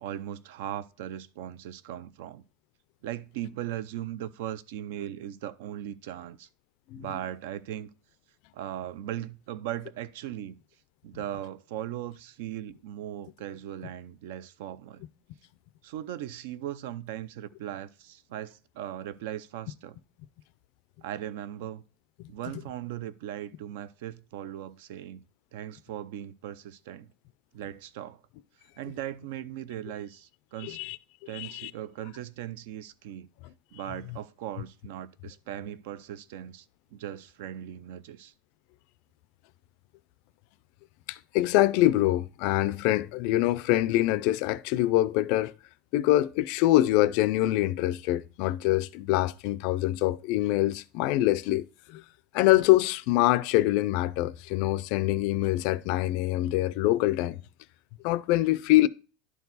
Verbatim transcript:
almost half the responses come from. Like people assume the first email is the only chance, but I think, uh, but, uh, but actually, the follow-ups feel more casual and less formal. So the receiver sometimes replies fast, uh, replies faster. I remember one founder replied to my fifth follow-up saying, "Thanks for being persistent. Let's talk." And that made me realize consistency, uh, consistency is key, but of course, not spammy persistence, just friendly nudges. Exactly, bro. And friend, you know, friendly nudges actually work better because it shows you are genuinely interested, not just blasting thousands of emails mindlessly. And also, smart scheduling matters. You know, sending emails at nine a m their local time, not when we feel